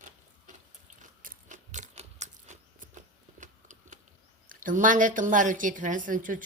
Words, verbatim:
ತುಂಬ ಅಂದರೆ ತುಂಬ ರುಚಿ ಇತ್ತು ಫ್ರೆಂಡ್ಸ್. ಒಂಚೂರು